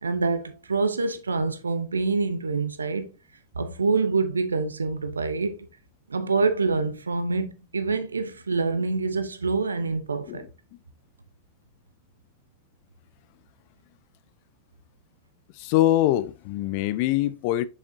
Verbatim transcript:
and that process transformed pain into insight. A fool would be consumed by it, a poet learned from it, even if learning is a slow and imperfect. So maybe poet